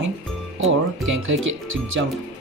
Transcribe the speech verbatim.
or can click it to jump